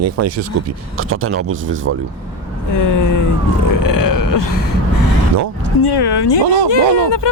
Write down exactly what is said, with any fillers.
Niech pani się skupi. Kto ten obóz wyzwolił? Yy, nie wiem. No? Nie wiem, nie, no, no, nie, no, no. Naprawdę.